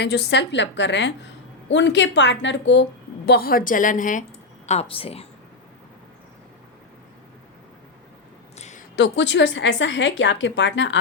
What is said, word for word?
जो self love कर रहे हैं उनके पार्टनर को बहुत जलन है आपसे। तो कुछ ऐसा है कि आपके पार्टनर